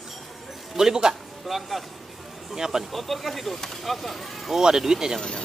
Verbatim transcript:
Boleh buka? Berangkas. Ini apa nih? Kotor kasih tuh. Oh, ada duitnya jangan-jangan.